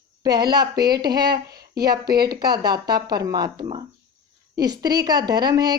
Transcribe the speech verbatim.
पहला पेट है या पेट का दाता परमात्मा। स्त्री का धर्म है